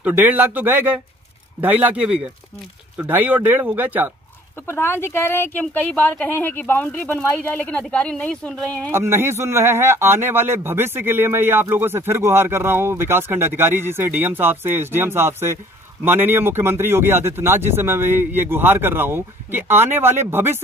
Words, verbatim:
तो डेढ़ लाख तो गए गए, ढाई लाख ये भी गए, तो ढाई और डेढ़ हो गए चार। तो प्रधान जी कह रहे हैं कि हम कई बार कहे हैं कि बाउंड्री बनवाई जाए, लेकिन अधिकारी नहीं सुन रहे हैं। अब नहीं सुन रहे हैं। आने वाले भविष्य के लिए मैं ये आप लोगों से फिर गुहार कर रहा हूँ, विकासखंड अधिकारी जी से, डीएम साहब से, एसडीएम साहब से, माननीय मुख्यमंत्री योगी आदित्यनाथ जी से मैं ये गुहार कर रहा हूँ कि आने वाले भविष्य